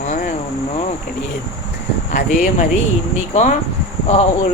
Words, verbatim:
ஒன்றும் கிடையாது. அதே மாதிரி இன்றைக்கும் ஒரு